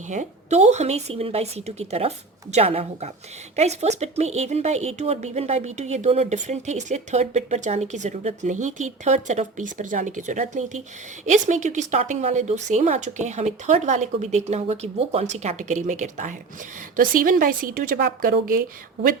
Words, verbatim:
है तो हमें सी वन बाई सी टू की तरफ जाना होगा। गाइस फर्स्ट बिट में ए वन बाई ए टू और B one by B to ये दोनों डिफरेंट थे, इसलिए थर्ड बिट पर जाने की ज़रूरत नहीं थी, थर्ड सेट ऑफ पीस पर जाने की ज़रूरत नहीं थी। इसमें क्योंकि स्टार्टिंग वाले दो सेम आ चुके हैं, हमें थर्ड वाले को भी देखना होगा कि वो कौन सी कैटेगरी में गिरता है। तो सी वन बाई सी टू जब आप करोगे विद